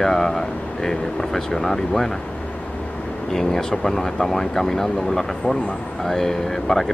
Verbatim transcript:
Eh, profesional y buena, y en eso pues nos estamos encaminando con la reforma eh, para que